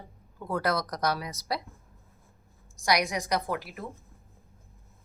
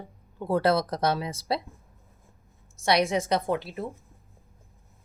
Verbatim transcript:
गोटा वर्क का काम है इस पर। साइज़ है इसका फोर्टी टू।